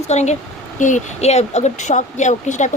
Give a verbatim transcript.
करेंगे कि ये अगर शॉक या किसी टाइप का